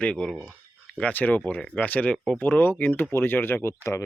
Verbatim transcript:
Spray করব গাছের ওপরে গাছের ওপরেও কিন্তু পরিচর্যা করতে হবে।